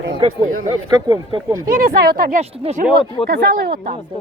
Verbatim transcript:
В каком, в каком? Я не знаю, отак, я ж тут не живу, казали отак.